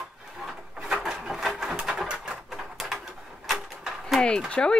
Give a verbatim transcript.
Hey, Joey